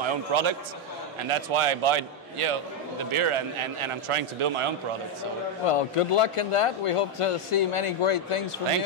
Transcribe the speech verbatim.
my own product, and that's why I buy you know, the beer, and, and, and I'm trying to build my own product. So. Well, good luck in that. We hope to see many great things from Thank you.